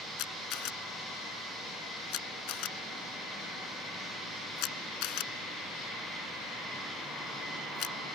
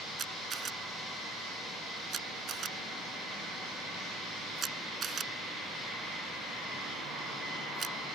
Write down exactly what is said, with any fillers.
(no speech)